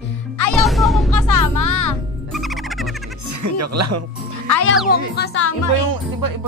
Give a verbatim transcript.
Ayaw mo akong kasama. Joke lang. Ayaw mo akong kasama. Iba yung, iba, iba